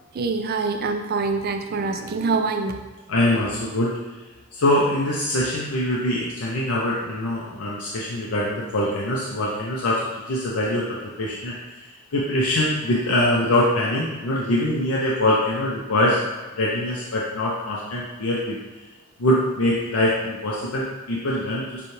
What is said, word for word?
Hey, hi, I'm fine. Thanks for asking. How are you? I am also good. So, in this session, we will be extending our you know, uh, discussion regarding the volcanoes. Volcanoes also teaches the value of the preparation, preparation with uh, without planning. You know, living near a volcano requires readiness, but not constant fear. With would make life impossible. People learn to